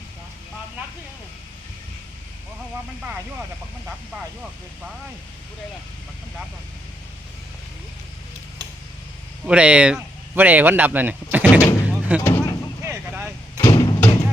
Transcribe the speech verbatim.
ปามนักที่ยังไงเพราะว่ามันบ่ายยั่วแต่ปักมันดับบ่ายยั่วเกินไปผู้ใดล่ะปักมันดับเลยผู้ใดผู้ใดคนดับเลยเนี่ย